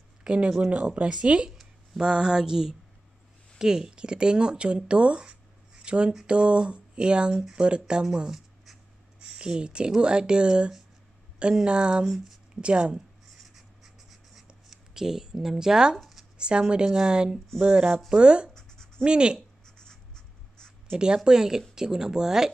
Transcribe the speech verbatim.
kena guna operasi bahagi. Okey, kita tengok contoh. Contoh yang pertama. Okey, cikgu ada enam jam. Okey, enam jam sama dengan berapa minit? Jadi apa yang cikgu nak buat?